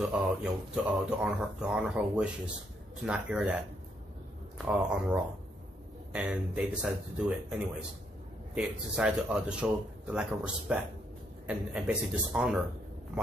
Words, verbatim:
uh, you know, to uh, to honor her, to honor her wishes, to not air that uh, on Raw, and they decided to do it anyways. They decided to uh, to show the lack of respect and and basically dishonor